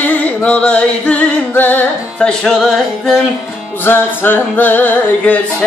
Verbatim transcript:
olaydın da taş olaydın, uzaktan da görsen.